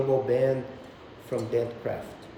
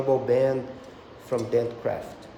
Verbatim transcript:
band from Dentcraft.